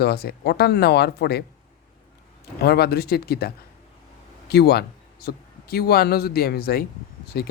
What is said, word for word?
দেওয়া আছে অটান নেওয়ার পরে আমার বাদুর স্টেট কিতা কিউ ওয়ান সো কিউ ওয়ানও যদি আমি যাই সো